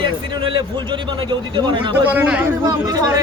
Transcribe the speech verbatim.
Accident হলে ফুল জরিমানা কেউ দিতে পারে না।